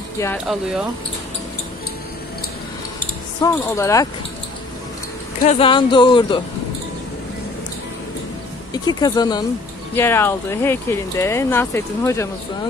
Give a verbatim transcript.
yer alıyor. Son olarak kazan doğurdu. İki kazanın yer aldığı heykelinde Nasrettin hocamızın